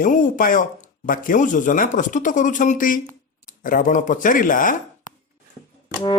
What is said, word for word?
କେଉଁ ଉପାୟ ବା କେଉଁ ଯୋଜନା ପ୍ରସ୍ତୁତ କରୁଛନ୍ତି? ରାବଣ ପଚାରିଲା,